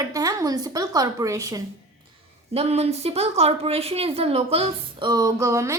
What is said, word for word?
करते हैं municipal corporation. The municipal corporation is the local government